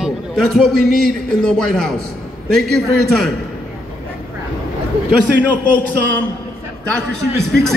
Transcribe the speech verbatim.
That's what we need in the White House. Thank you for your time. Just so you know, folks, um, Doctor Shiva speaks